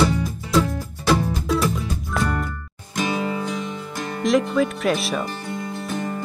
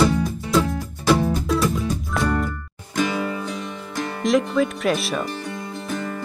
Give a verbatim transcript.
Liquid pressure.